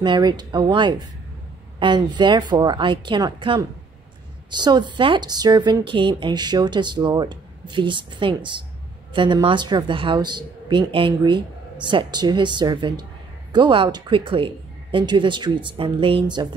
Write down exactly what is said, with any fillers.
married a wife, and therefore I cannot come. So that servant came and showed his lord these things. Then the master of the house, being angry, said to his servant, Go out quickly into the streets and lanes of